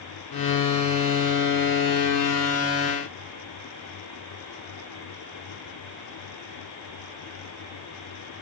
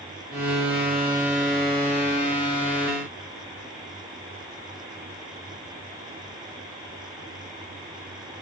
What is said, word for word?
(no speech)